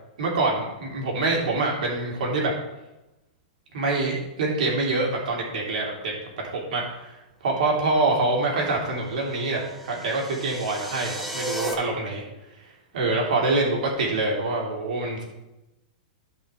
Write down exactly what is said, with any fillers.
เมื่อก่อนผมไม่ผมอ่ะเป็นคนที่แบบไม่เล่นเกมไม่เยอะแบบตอนเด็กๆเลยแบบเด็กประถมอ่ะเพราะพ่อพ่อเขาไม่ค่อยสนับสนุนเรื่องนี้อ่ะแกก็ซื้อเกมบอยมาให้ไม่รู้อารมณ์ไหนเออแล้วพอได้เล่นกูก็ติดเลยเพราะว่าโอ้โหมัน